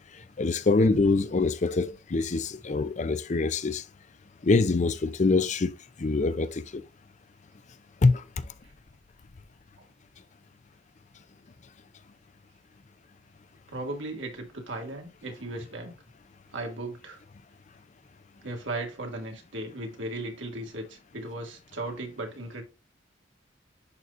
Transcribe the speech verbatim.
By discovering those unexpected places um, and experiences, where is the most spontaneous trip you ever taken? Probably a trip to Thailand a few years back. I booked a flight for the next day with very little research. It was chaotic but incredible.